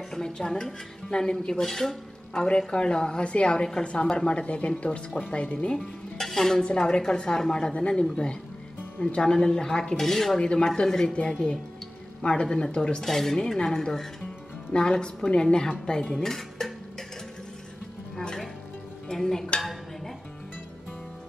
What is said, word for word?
To my channel. ನಾನು ನಿಮ್ಗೆ ಇವತ್ತು ಅವರೆಕಾಳು ಹಸಿ ಅವರೆಕಾಳು ಸಾಂಬಾರು ಮಾಡೋದು ಹೇಗೆ ಅಂತ ತೋರಿಸ್ಕೊಡ್ತಾ ಇದ್ದೀನಿ. ನಾನು ಒಂದ್ಸಲ ಅವರೆಕಾಳು ಸಾರು ಮಾಡೋದನ್ನು ನಿಮಗೆ ನನ್ನ ಚಾನಲಲ್ಲಿ ಹಾಕಿದ್ದೀನಿ. ಇವಾಗ ಇದು ಮತ್ತೊಂದು ರೀತಿಯಾಗಿ ಮಾಡೋದನ್ನು ತೋರಿಸ್ತಾ ಇದ್ದೀನಿ. ನಾನೊಂದು ನಾಲ್ಕು ಸ್ಪೂನ್ ಎಣ್ಣೆ ಹಾಕ್ತಾ ಇದ್ದೀನಿ. ಹಾಗೆ ಎಣ್ಣೆ ಕಾದ ಮೇಲೆ